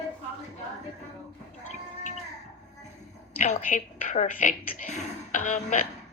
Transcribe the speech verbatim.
Okay, perfect. Um,